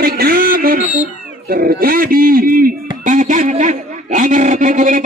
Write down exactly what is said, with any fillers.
namun terjadi babak nomor